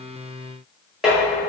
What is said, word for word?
(no speech)